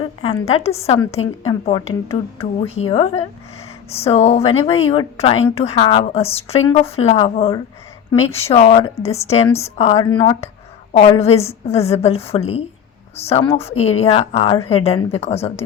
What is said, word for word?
and that is something important to do here. So whenever you are trying to have a string of flower, make sure the stems are not always visible fully. Some of area are hidden because of the